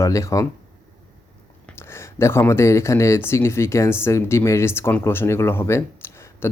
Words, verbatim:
লেখো। দেখো আমাদের এখানে সিগনিফিক্যান্স, ডিমেরিটস, কনক্লুশন এগুলো হবে।